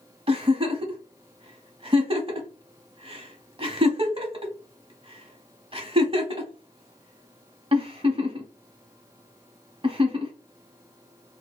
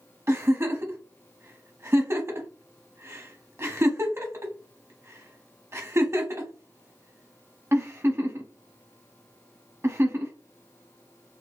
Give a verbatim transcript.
(no speech)